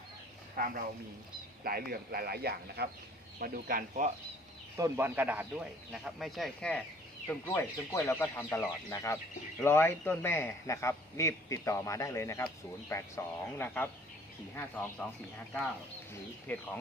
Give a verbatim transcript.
ฟาร์มเรามีหลายเรื่องหลายๆอย่างนะครับมาดูกันเพราะต้นบอลกระดาษด้วยนะครับไม่ใช่แค่ต้นกล้วยต้นกล้วยเราก็ทำตลอดนะครับร้อยต้นแม่นะครับรีบติดต่อมาได้เลยนะครับศูนย์ แปด สองนะครับสี่ ห้า สอง สอง สี่ ห้า เก้าหรือเพจของ